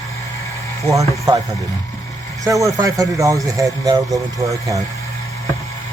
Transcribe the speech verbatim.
four hundred, five hundred. So we're five hundred dollars ahead, and that'll go into our account.